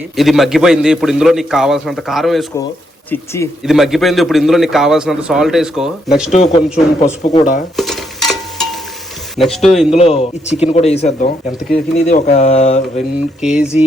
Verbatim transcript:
ఇది మగ్గిపోయింది. ఇప్పుడు ఇందులో నీకు కావాల్సినంత కారం వేసుకో. చిచ్చి ఇది మగ్గిపోయింది. ఇప్పుడు ఇందులో నీకు కావాల్సినంత సాల్ట్ వేసుకో. నెక్స్ట్ కొంచెం పసుపు కూడా. నెక్స్ట్ ఇందులో ఈ చికెన్ కూడా వేసేద్దాం. ఎంత చికెన్ ఇది? ఒక రెండు కేజీ